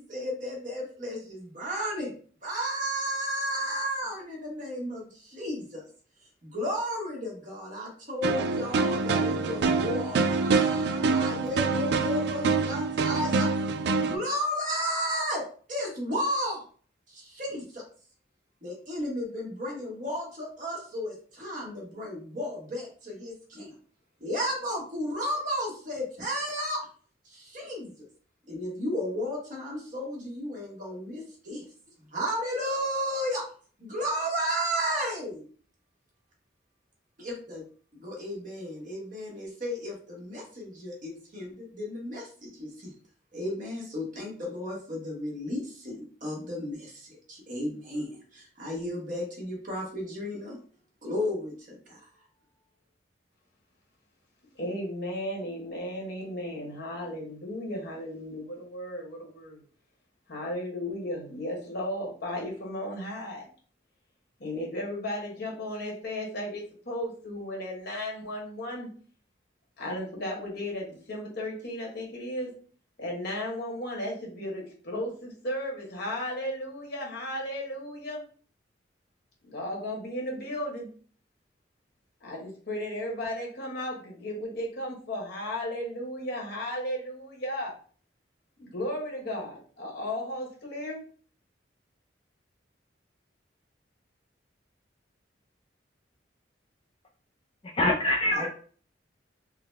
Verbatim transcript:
said that that flesh is burning. Burn in the name of Jesus. Glory to God. I told y'all that it was war. Glory! It's war. Jesus. The enemy been bringing war to us, so it's time to bring war back to his camp. Jesus. And if you a wartime soldier, you ain't gonna miss this. Hallelujah. Glory. If the, go amen, amen. They say if the messenger is hindered, then the message is hindered. Amen. So thank the Lord for the releasing of the message. Amen. I yield back to you, Prophet Drina. Glory to God. Amen, amen, amen. Hallelujah, hallelujah. What a word, what a word. Hallelujah. Yes, Lord, fire from on high. And if everybody jump on that fast like they're supposed to, when at nine one one, I done forgot what day, that's December thirteenth, I think it is. At nine one one, that should be an explosive service. Hallelujah, hallelujah. God gonna be in the building. I just pray that everybody that come out can get what they come for. Hallelujah, hallelujah. Glory to God. Are all hearts clear?